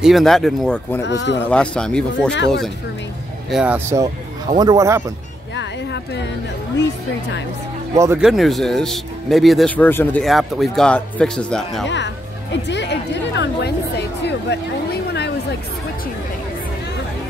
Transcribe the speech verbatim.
Even that didn't work when it was oh, doing it last time, even well, forced closing. For me. Yeah, so I wonder what happened. Yeah, it happened at least three times. Well, the good news is maybe this version of the app that we've got fixes that now. Yeah, it did. It did it on Wednesday too, but only when I was like switching things.